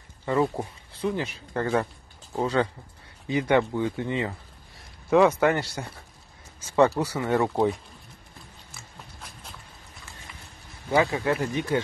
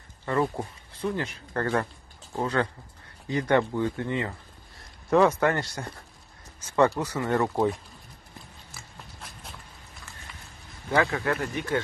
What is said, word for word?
руку сунешь, когда уже еда будет у нее, то останешься с покусанной рукой. Так как это дикая